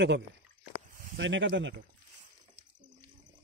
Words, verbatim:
হবে চাইনা কাদা নাটক।